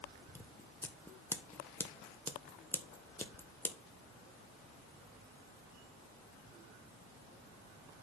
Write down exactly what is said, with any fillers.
(no speech)